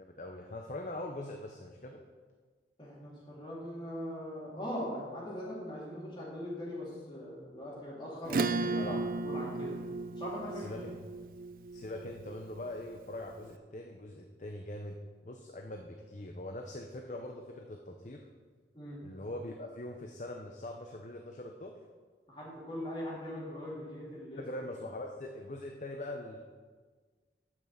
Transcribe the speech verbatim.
جامد قوي. احنا اتفرجنا على اول جزء بس مش كده؟ احنا اتفرجنا اه حتى زي كنا عايزين نخش على الجزء التاني بس الوقت كان اتأخر طلع كده مش عارف سيبك حاجة. سيبك انت منه بقى ايه، اتفرج على الجزء التاني. الجزء التاني جامد، بص اجمد بكتير. هو نفس الفكره برضه، فكره التطهير امم اللي هو بيبقى في يوم في السنه من الساعه اتناشر بالليل ل اتناشر الظهر. حد كل اي حد يعمل جواب يقتل اللي غير يقتل. المسموحه. بس الجزء التاني بقى ال-